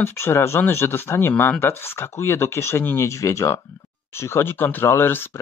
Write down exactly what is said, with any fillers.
Przerażony, że dostanie mandat, wskakuje do kieszeni niedźwiedzia. Przychodzi kontroler, sprawdza